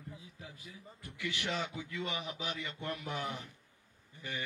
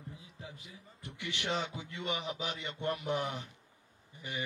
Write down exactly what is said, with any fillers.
Tukisha kujua habari ya kwamba eh,